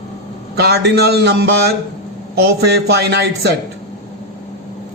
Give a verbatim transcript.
cardinal number of a finite set.